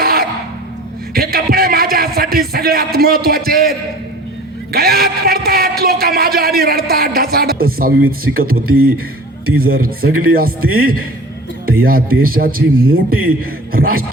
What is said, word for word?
हे कपडे माझ्यासाठी सगळ्यात महत्वाचे, गळ्यात पडतात लोक माझ्या आणि रडतात ढसाढ. सहावीत शिकत होती, ती जर जगली असती तर या देशाची मोठी राष्ट्र